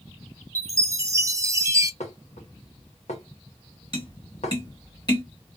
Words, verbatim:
(no speech)